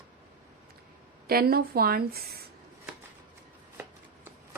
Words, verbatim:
Ten of Wands,